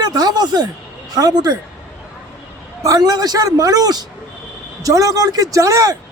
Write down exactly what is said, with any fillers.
ধাপ আছে হাঁ ভোটে। বাংলাদেশের মানুষ জনগণ কি জানে